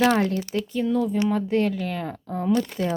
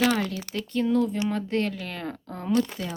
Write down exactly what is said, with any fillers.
Далі такі нові моделі метелик.